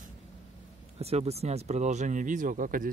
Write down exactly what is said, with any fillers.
Хотел бы снять продолжение видео, как одеть